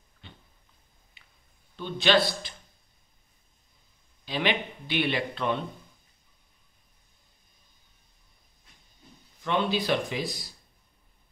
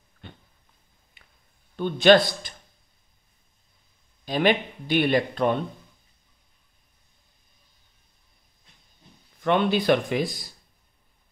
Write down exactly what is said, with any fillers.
to just emit the electron from the surface